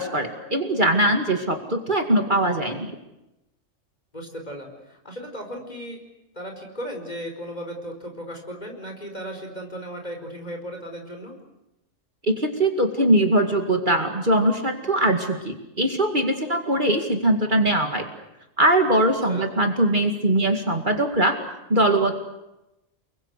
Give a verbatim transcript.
করেন এবং জানান যে সব তথ্য এখনো পাওয়া যায়নি। বুঝতে পারলাম। আসলে তখন কি তারা ঠিক করেন যে কোনোভাবে তথ্য প্রকাশ করবেন? নাকি তারা সিদ্ধান্ত নেওয়াটাই কঠিন হয়ে পড়ে তাদের জন্য? এক্ষেত্রে তথ্যের নির্ভরযোগ্যতা, জনস্বার্থ আর ঝুঁকি এইসব বিবেচনা করেই সিদ্ধান্তটা নেওয়া হয়। আর বড় আচ্ছা, সংবাদ মাধ্যমে সিনিয়র সম্পাদকরা দলবদ্ধ